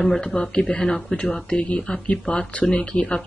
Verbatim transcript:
मरतबा आपकी बहन आपको जवाब देगी, आपकी बात सुनेगी, आप